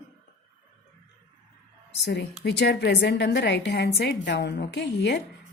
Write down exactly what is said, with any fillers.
sorry which are present on the right hand side down. Okay, here